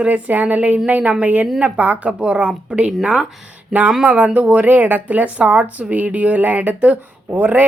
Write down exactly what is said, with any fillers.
சுரேஷ் சேனலில் இன்னைக்கு நம்ம என்ன பார்க்க போகிறோம் அப்படின்னா, நம்ம வந்து ஒரே இடத்துல ஷார்ட்ஸ் வீடியோ எல்லாம் எடுத்து ஒரே